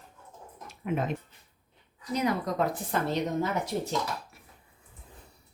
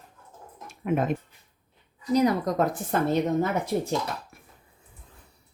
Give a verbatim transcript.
കണ്ടോ. ഇനി നമുക്ക് കുറച്ച് സമയം ഇതൊന്ന് അടച്ചു വെച്ചേക്കാം.